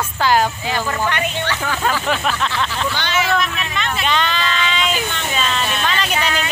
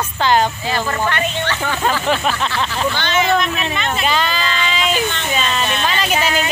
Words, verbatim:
Ya, berpaling lah. Makan mangga. Guys, ya, di mana kita nih?